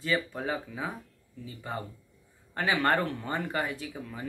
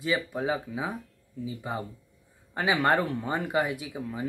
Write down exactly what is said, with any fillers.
જે પલક ન નિભાવું અને મારું મન કહે છે કે મન